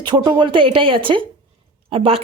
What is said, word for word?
ছোট বলতে এটাই আছে আর বাকি